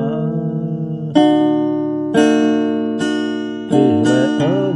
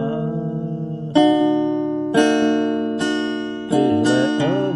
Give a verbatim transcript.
Please let